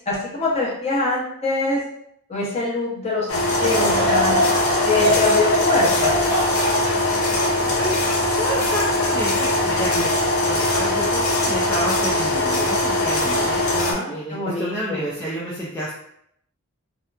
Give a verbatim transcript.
Así como te vestías antes, con ese look de los setenta, eh, ¿te dolió tu cuerpo? Sí, fíjate, pues tampoco me estaba acostumbrando, ¿no? Porque en Qué en cuestión de la bonito. universidad yo me sentía